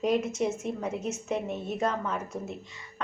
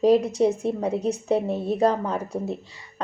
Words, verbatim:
వేడి చేసి మరిగిస్తే నెయ్యిగా మారుతుంది.